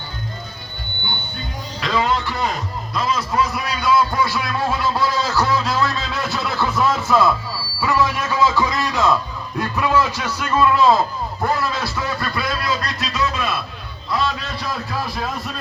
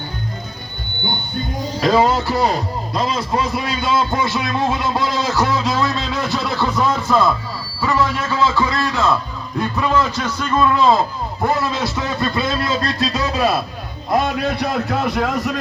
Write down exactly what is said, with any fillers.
Evo ovako, da vas pozdravim, da vam poželim ugodan boravak ovdje u ime Neđade Kozarca. Prva njegova korida i prva će sigurno po onome što je pripremio biti dobra. A Neđad kaže, ja sam